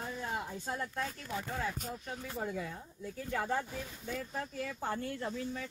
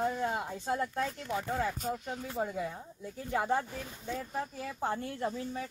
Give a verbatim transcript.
और ऐसा लगता है कि वाटर एब्सॉर्प्शन भी बढ़ गया, लेकिन ज़्यादा देर देर तक ये पानी ज़मीन में